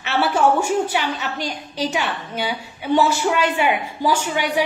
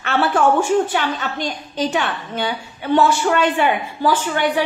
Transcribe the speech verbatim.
আমাকে অবশ্যই হচ্ছে আমি আপনি এটা ময়শ্চারাইজার ময়শ্চারাইজার